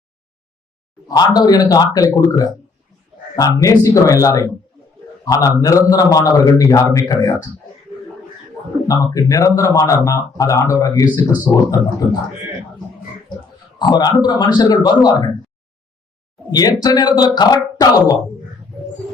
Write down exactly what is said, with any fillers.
ஆண்டவர் எனக்கு ஆட்களை கொடுக்கிறார், நான் நேசிக்கிறோம் எல்லாரையும். ஆனால் நிரந்தரமானவர்கள் யாருமே கிடையாது. நமக்கு நிரந்தரமானவர்னா அது ஆண்டவராக இயேசு கிறிஸ்து ஒருத்தர் மட்டும்தான். அவர் அனுப்புற மனுஷர்கள் வருவார்கள், ஏற்ற நேரத்துல கரெக்டா வருவாங்க.